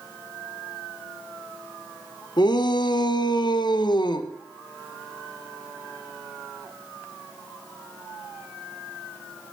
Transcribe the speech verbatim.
Ooh.